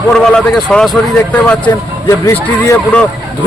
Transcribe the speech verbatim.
উপরবেলা থেকে সরাসরি দেখতে পাচ্ছেন যে বৃষ্টি দিয়ে পুরো